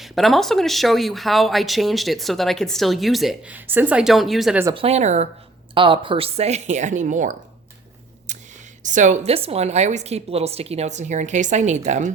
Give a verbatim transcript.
But I'm also going to show you how I changed it so that I could still use it, since I don't use it as a planner uh, per se anymore. So this one, I always keep little sticky notes in here in case I need them.